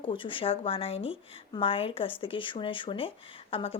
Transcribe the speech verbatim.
কচু শাক বানায়নি, মায়ের কাছ থেকে শুনে শুনে আমাকে